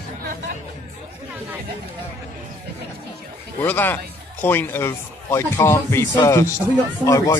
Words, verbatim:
We're at that point of I can't be first, I won't